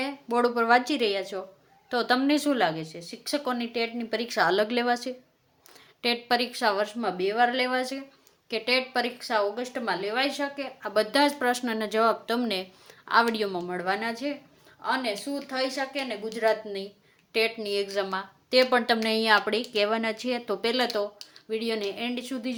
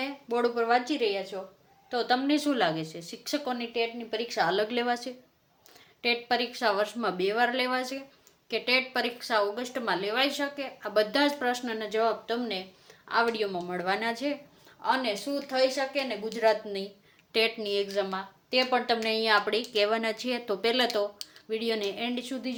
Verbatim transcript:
Board ઉપર વાંચી રહ્યા છો તો તમને શું લાગે છે, શિક્ષકોની ટેટની પરીક્ષા અલગ લેવાશે? ટેટ પરીક્ષા વર્ષમાં બે વાર લેવાશે કે ટેટ પરીક્ષા ઓગસ્ટમાં લેવાઈ શકે? આ બધા જ પ્રશ્નોના જવાબ તમને આ વિડીયોમાં મળવાના છે. અને શું થઈ શકે ને ગુજરાતની ટેટની એક્ઝામમાં તે પણ તમને અહીંયા આપણે કહેવાના છીએ. તો પહેલાં તો વિડીયોને એન્ડ સુધી